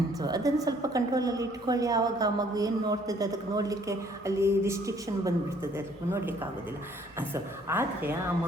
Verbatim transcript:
So ಅದನ್ನು ಸ್ವಲ್ಪ ಕಂಟ್ರೋಲಲ್ಲಿ ಇಟ್ಕೊಳ್ಳಿ. ಆವಾಗ ಆ ಮಗು ಏನು ನೋಡ್ತದೆ ಅದಕ್ಕೆ ನೋಡಲಿಕ್ಕೆ ಅಲ್ಲಿ ರಿಸ್ಟ್ರಿಕ್ಷನ್ ಬಂದುಬಿಡ್ತದೆ, ಅದಕ್ಕೆ ನೋಡಲಿಕ್ಕೆ ಆಗೋದಿಲ್ಲ. ಸೊ ಆದರೆ ಆ